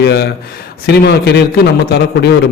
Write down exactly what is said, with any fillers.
cinema கெரியருக்கு நம்ம தரக்கூடிய ஒரு